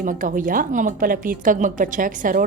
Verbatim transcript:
magkahuya nga magpalapit kag magpa-check sa